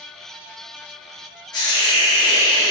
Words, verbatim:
(no speech)